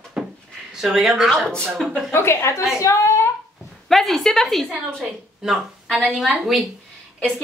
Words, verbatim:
Je regarde des chats pour savoir. Ok, attention. Vas-y, c'est parti. C'est un objet? Non. Un animal? Oui.